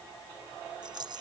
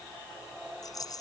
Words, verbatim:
(no speech)